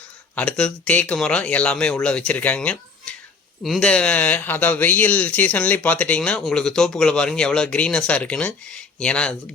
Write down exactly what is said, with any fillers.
அடுத்தது தேக்கு மரம் எல்லாமே உள்ளே வச்சுருக்காங்க. இந்த அதாவது வெயில் சீசன்லேயும் பார்த்துட்டிங்கன்னா உங்களுக்கு தோப்புகளை பாருங்கள் எவ்வளோ க்ரீனஸாக இருக்குன்னு. ஏன்னா